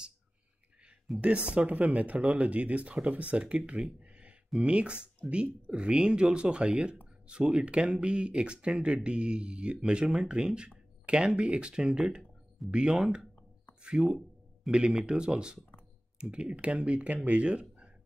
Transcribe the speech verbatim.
This sort of a methodology, this sort of a circuitry makes the range also higher, so it can be extended, the measurement range can be extended beyond few millimeters also. Okay, it can be, it can measure